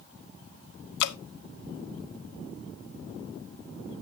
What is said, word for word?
(no speech)